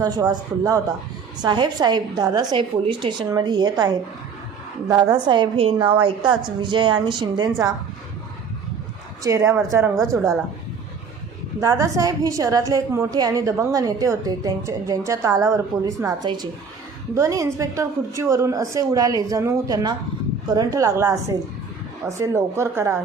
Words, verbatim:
श्वास फुलला होता. साहेब साहेब दादासाहेब पोलीस स्टेशनमध्ये येत आहेत. दादासाहेब हे नाव ऐकताच विजय आणि शिंदेंचा चेहऱ्यावरचा रंगच उडाला. दादासाहेब हे शहरातले एक मोठे आणि दबंग नेते होते, त्यांच्या ज्यांच्या तालावर पोलीस नाचायचे. दोन्ही इन्स्पेक्टर खुर्चीवरून असे उडाले जणू त्यांना करंट लागला असेल. असे लवकर करा